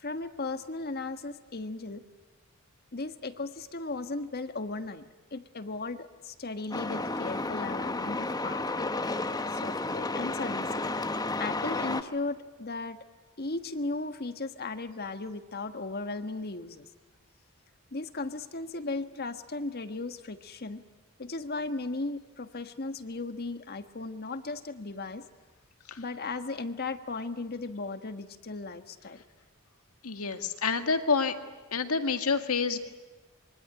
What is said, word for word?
From a personal analysis, Angel, this ecosystem wasn't built overnight. It evolved steadily with careful alignment of art, software, and services. Apple ensured that each new features added value without overwhelming the users. This consistency built trust and reduced friction, which is why many professionals view the iPhone not just a device but as the entire point into the broader digital lifestyle. Yes, another point, another major phase